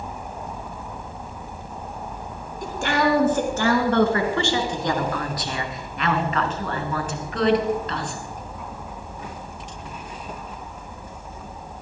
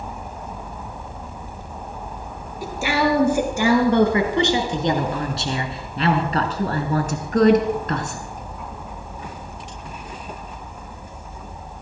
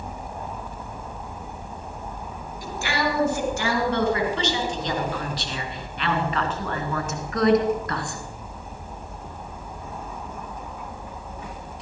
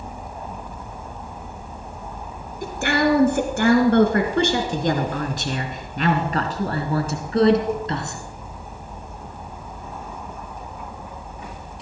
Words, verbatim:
Sit down, sit down, Beaufort. Push up the yellow armchair. Now I've got you, I want a good gossip.